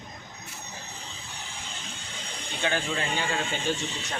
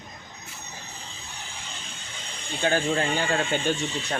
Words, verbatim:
ఇక్కడ చూడండి, అక్కడ పెద్ద చూపించాను.